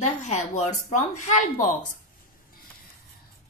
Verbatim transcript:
the words from help box.